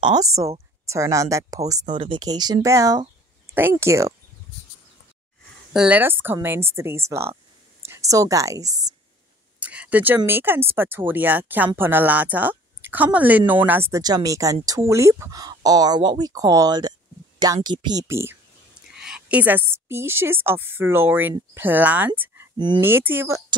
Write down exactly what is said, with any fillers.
also turn on that post notification bell. Thank you. Let us commence today's vlog. So guys, the Jamaican Spathodia campanulata, commonly known as the Jamaican tulip, or what we called donkey pee-pee, is a species of flowering plant native